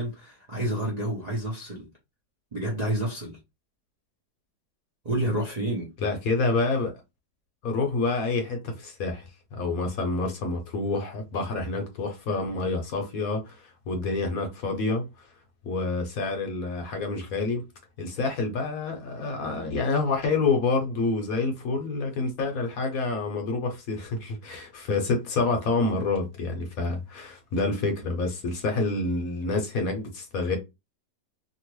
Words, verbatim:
عايز اغير جو، عايز افصل، بجد عايز افصل. قول لي هنروح فين؟ لا كده بقى, بقى روح بقى اي حتة في الساحل او مثلا مرسى مطروح، بحر هناك تحفة، مياه صافية والدنيا هناك فاضية وسعر الحاجة مش غالي. الساحل بقى آه، يعني هو حلو برضه زي الفل، لكن سعر الحاجة مضروبة في س- في ست سبع تمن مرات يعني. ف ده الفكرة، بس الساحل الناس هناك بتستغل